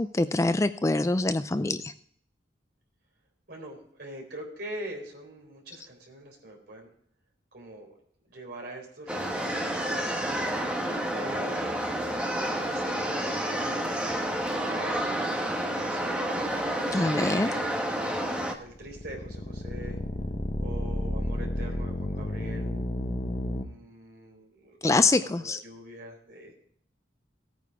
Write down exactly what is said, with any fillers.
te trae recuerdos de la familia? Bueno, eh, creo que son muchas canciones las que me pueden como llevar a estos recuerdos. Eh, por lo regular, este, A ver. como El Triste de José José o Amor Eterno de Juan Gabriel, mm, Cosas como La Clásicos. Lluvia de